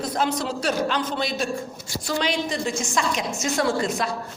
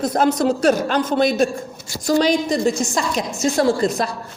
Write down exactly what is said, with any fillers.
am sama kër am fu may dëkk su may tëdd ci sàkket ci sama kër sax